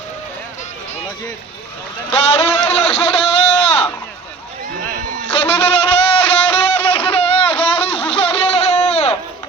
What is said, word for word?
गाडीवर लक्ष द्या, गाडीवर लक्ष द्या, गाडी सुसारलेली आहे.